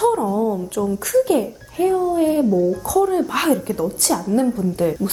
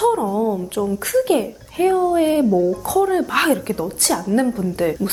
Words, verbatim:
처럼 좀 크게 헤어에 뭐 컬을 막 이렇게 넣지 않는 분들, 뭐